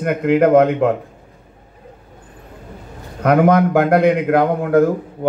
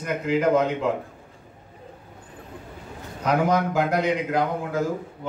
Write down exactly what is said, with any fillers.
క్రీడ వాలీబాల్. హనుమాన్ బండలేని గ్రామం ఉండదు.